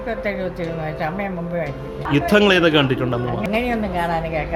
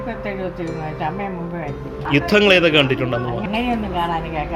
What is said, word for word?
യുദ്ധങ്ങൾ ഏതൊക്കെ കണ്ടിട്ടുണ്ടെന്ന് അങ്ങനെയൊന്നും കാണാൻ